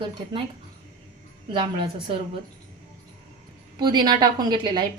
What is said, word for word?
करतात नाही का, जांभळाचं सरबत. पुदिना टाकून घेतलेला आहे